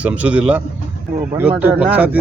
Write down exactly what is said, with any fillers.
ಸಂಸದಿಲ್ಲ ಇವತ್ತು ಪಕ್ಷಾತೀತ